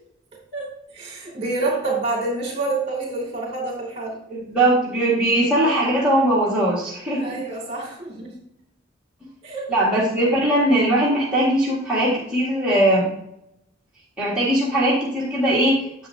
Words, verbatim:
بيرتب بعد المشوار الطويل والفرهدة في الحر. بالظبط، بي- بيصلح حاجات هو مبوظهاش. ايوه صح. لا بس فعلا الواحد محتاج يشوف حاجات كتير، آه، يعني محتاج يشوف حاجات كتير كده ايه